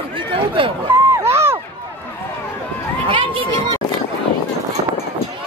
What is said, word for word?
Go!